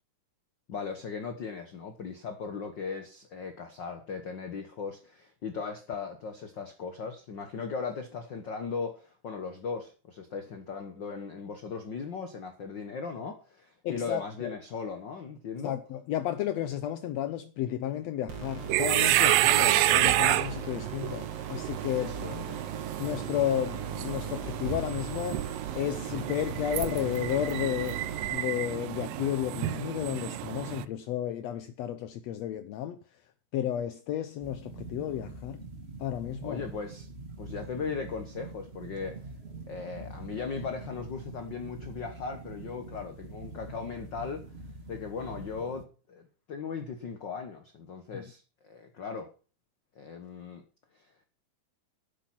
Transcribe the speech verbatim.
Vale, o sea que no tienes, ¿no? Prisa por lo que es eh, casarte, tener hijos y toda esta, todas estas cosas. Imagino que ahora te estás centrando, bueno, los dos os estáis centrando en, en vosotros mismos, en hacer dinero, ¿no? Y lo demás Exacto, viene solo, ¿no? Entiendo. exacto. Y aparte lo que nos estamos centrando es principalmente en viajar. Cada mes viajamos, cada mes hacemos un sitio distinto. Así que nuestro, nuestro objetivo ahora mismo es ver qué hay alrededor de, de, de aquí de Vietnam, de donde estamos, incluso ir a visitar otros sitios de Vietnam. Pero este es nuestro objetivo, viajar ahora Oye, mismo. pues, pues ya te pediré consejos, porque eh, a mí y a mi pareja nos gusta también mucho viajar, pero yo, claro, tengo un cacao mental de que, bueno, yo eh, tengo veinticinco años, Mm. entonces, eh, claro, em,